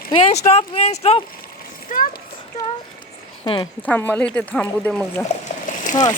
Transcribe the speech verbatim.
Vihaan stop Vihaan stop stop stop थांब मला इथे थांबू दे मग जा. हां